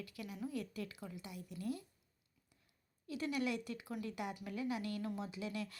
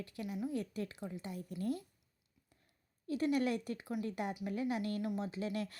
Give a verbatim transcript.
ಪ್ಲೇಟ್ಗೆ ನಾನು ಎತ್ತಿಟ್ಕೊಳ್ತಾ ಇದ್ದೀನಿ. ಇದನ್ನೆಲ್ಲ ಎತ್ತಿಟ್ಕೊಂಡಿದ್ದಾದಮೇಲೆ ನಾನೇನು ಮೊದಲೇ